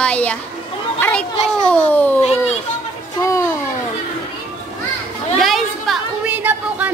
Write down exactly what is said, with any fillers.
Ayah. Aray ko. Hmm. Guys, pauwi na po kami.